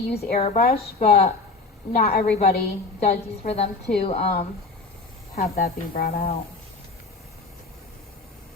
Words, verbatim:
use airbrush, but not everybody does for them to um, have that be brought out.